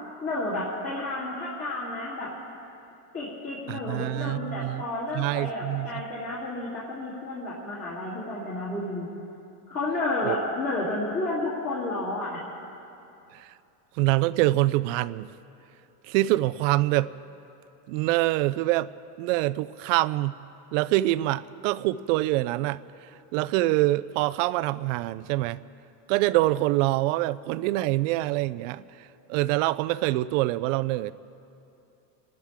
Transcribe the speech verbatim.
หนึ่งแบบไปทางภาคกลางนะแบบติดติดหนึ่งนิดนึงอาแต่พอเริ่มใช่ไปแบบกาญจนบุรีแล้วก็มีเพื่อนแบบมหาลัยที่กาญจนบุรีเขาเหน่อแบบเหน่อจนเพื่อนทุกคนล้ออ่ะคุณน้ำต้องเจอคนสุพรรณที่สุดของความแบบเนอร์คือแบบเนอร์ทุกคำแล้วคือฮิมอ่ะก็คุกตัวอยู่ในนั้นอ่ะแล้วคือพอเข้ามาทำงานใช่ไหมก็จะโดนคนล้อว่าแบบคนที่ไหนเนี่ยอะไรอย่างเงี้ยเออแต่เราก็ไม่เคยรู้ตัวเลยว่าเราเนิร์ด